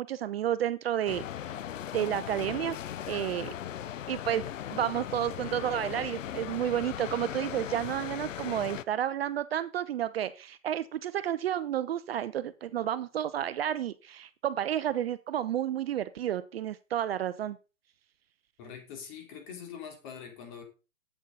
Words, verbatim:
muchos amigos dentro de, de la academia eh, y pues vamos todos juntos a bailar y es, es muy bonito, como tú dices, ya no dan ganas como de estar hablando tanto, sino que "Eh, escucha esa canción, nos gusta, entonces pues nos vamos todos a bailar y con parejas, es decir, como muy, muy divertido, tienes toda la razón. Correcto, sí, creo que eso es lo más padre cuando